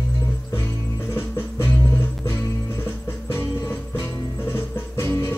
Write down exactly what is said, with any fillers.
(no speech)